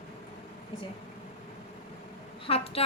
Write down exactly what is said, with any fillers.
এই যে হাতটা